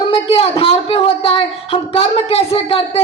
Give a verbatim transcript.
कर्म के आधार पे होता है। हम कर्म कैसे करते हैं